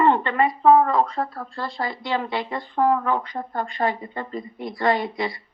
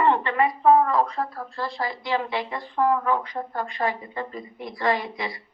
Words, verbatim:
Demək, sonra oxşar tapşırıq, deyəm dəqiqə, sonra oxşar tapşırıq şagirdlər birlikdə icra edir.